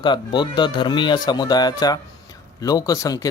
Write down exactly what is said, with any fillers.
बौद्ध धर्मीय समुदायाच्या लोकसंख्ये